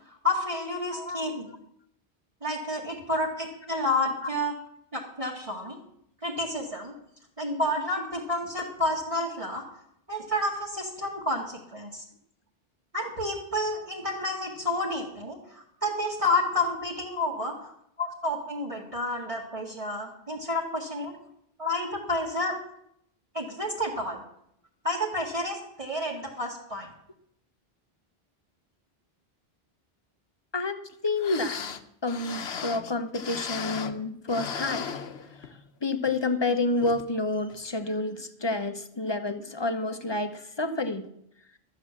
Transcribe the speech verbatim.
A failure is scary, like uh, it protects the larger structure from criticism. Like burnout becomes a personal flaw instead of a system consequence. And people internalize it so deeply that they start competing over who's coping better under pressure instead of questioning why the pressure exists at all. Why the pressure is there at the first point. I have seen that com- uh, competition firsthand. People comparing workloads, schedules, stress levels almost like suffering.